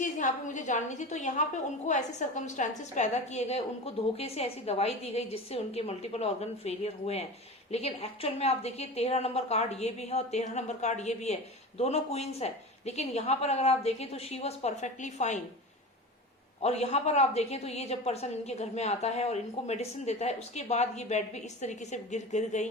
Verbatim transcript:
चीज यहाँ पे मुझे जाननी थी, तो यहाँ पे उनको ऐसे सर्कमस्टांसेस पैदा किए गए, उनको धोखे से ऐसी दवाई दी गई जिससे उनके मल्टीपल ऑर्गन फेलियर हुए हैं। लेकिन एक्चुअल में आप देखिए तेरह नंबर कार्ड ये भी है और तेरह नंबर कार्ड ये भी है, दोनों क्वींस है। लेकिन यहाँ पर अगर आप देखें तो शी वॉज परफेक्टली फाइन। और यहाँ पर आप देखें तो ये जब पर्सन इनके घर में आता है और इनको मेडिसिन देता है, उसके बाद ये बेड पे इस तरीके से गिर गिर गई।